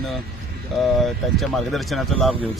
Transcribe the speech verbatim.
त्यांच्या मार्गदर्शनाचा लाभ घेऊ.